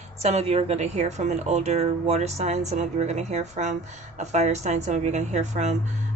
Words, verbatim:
Some of you are going to hear from an older water sign. Some of you are going to hear from a fire sign. Some of you are going to hear from